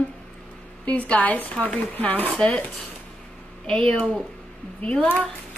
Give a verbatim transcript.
these guys, however you pronounce it, Ayovila.